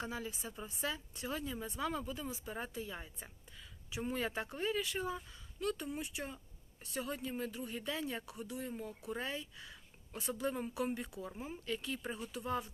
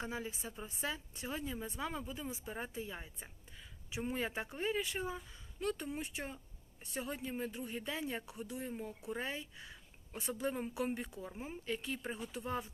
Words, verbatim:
каналі Все про все. Сьогодні ми з вами будемо збирати яйця. Чому я так вирішила? Ну, тому що сьогодні ми другий день, як годуємо курей особливим комбікормом, який приготував